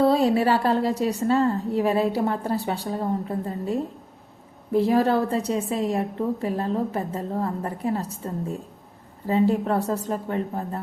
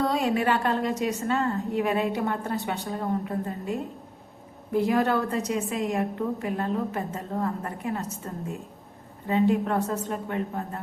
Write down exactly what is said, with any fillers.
ఎన్ని రకాలుగా చేసినా ఈ వెరైటీ మాత్రం స్పెషల్గా ఉంటుందండి. బియ్యం రవ్వతో చేసే ఈ అట్టు పిల్లలు పెద్దలు అందరికీ నచ్చుతుంది. రండి ప్రాసెస్లోకి వెళ్ళిపోదాం.